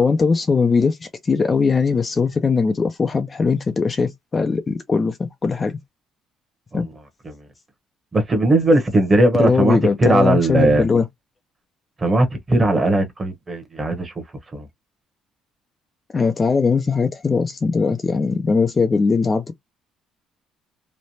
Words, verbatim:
هو انت بص، هو ما بيلفش كتير قوي يعني، بس هو الفكره انك بتبقى فوق حبه حلوين فتبقى شايف بقى ال- ال- كله، فاهم كل حاجه. فاهم. الله جميل. بس بالنسبة لاسكندرية بقى، اللي أنا هو سمعت بيبقى كتير على بتاع شبه ال... البالونه. سمعت كتير على قلعة قايتباي دي، عايز أشوفها بصراحة. آه تعالى، بيعملوا فيها حاجات حلوه اصلا دلوقتي يعني، بيعملوا فيها بالليل عرض